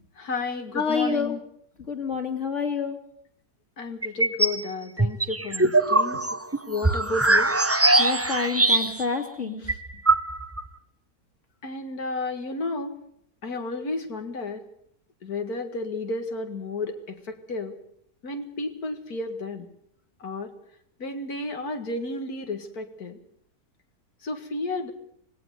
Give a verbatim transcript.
Hi, How good are morning. you? Good morning. How are you? I'm pretty good. Uh, thank you for asking. What about you? I'm fine. Thanks for asking. And uh, you know, I always wonder whether the leaders are more effective when people fear them or when they are genuinely respected. So, fear